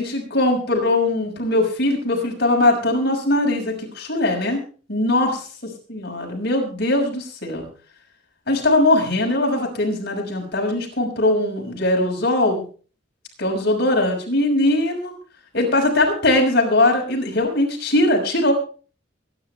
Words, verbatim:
A gente comprou um pro meu filho, que meu filho tava matando o nosso nariz aqui com chulé, né? Nossa Senhora, meu Deus do céu. A gente tava morrendo, eu lavava tênis e nada adiantava. A gente comprou um de aerosol, que é um desodorante. Menino, ele passa até no tênis agora e realmente tira, tirou.